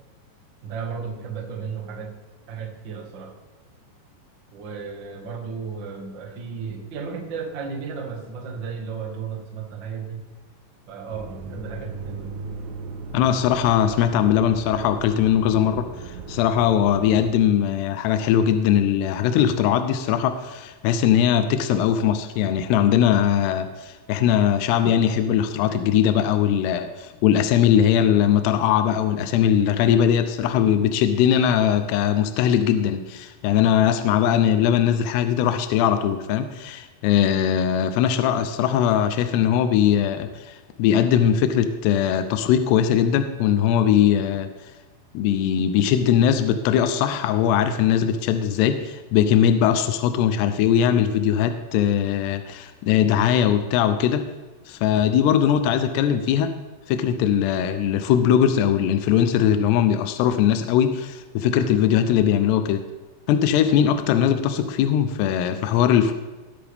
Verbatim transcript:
ده برضو بحب اكل منه حاجات حاجات كتيره الصراحه. وبرضو بيبقى في في اماكن كتير تحلي بيها ده، بس مثلا زي اللي هو دونتس مثلا الحاجات دي. فاه بحب الحاجات دي. انا الصراحه سمعت عن بلبن الصراحه واكلت منه كذا مره. الصراحه هو بيقدم آه، حاجات حلوه جدا، الحاجات الاختراعات دي الصراحه بحس ان هي بتكسب قوي في مصر. يعني احنا عندنا آه، احنا شعب يعني يحب الاختراعات الجديده بقى وال والاسامي اللي هي المطرقعه بقى والاسامي الغريبه ديت الصراحه بتشدني انا كمستهلك جدا. يعني انا اسمع بقى ان بلبن نزل حاجه جديده اروح اشتريها على طول، فاهم؟ آه، فانا شرا- الصراحه شايف ان هو بي بيقدم فكره آه، تسويق كويسه جدا، وان هو بي آه، بي بيشد الناس بالطريقه الصح، او هو عارف الناس بتتشد ازاي بكميه بقى الصوصات ومش عارف ايه، ويعمل فيديوهات آه، آه، دعايه وبتاع وكده. فدي برضو نقطه عايز اتكلم فيها، فكره ال- الفود بلوجرز او الانفلونسرز اللي هم بيأثروا في الناس قوي بفكره الفيديوهات اللي بيعملوها كده. انت شايف مين اكتر ناس بتثق فيهم في في حوار